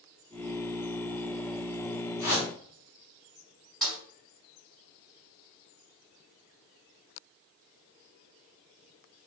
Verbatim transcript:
(no speech)